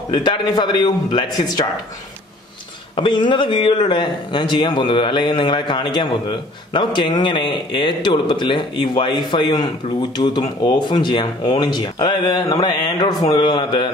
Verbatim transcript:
Without any further ado, let's get started. Now, in this video, I will show you how to Wi-Fi and Bluetooth off and on. That is, Android phone